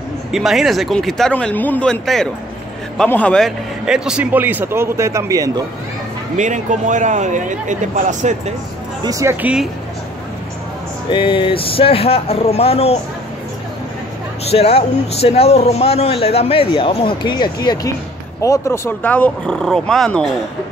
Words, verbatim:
Imagínense, conquistaron el mundo entero. Vamos a ver, esto simboliza todo lo que ustedes están viendo. Miren cómo era este palacete. Dice aquí, eh, Ceja romano, será un senado romano en la Edad Media. Vamos aquí, aquí, aquí. Otro soldado romano.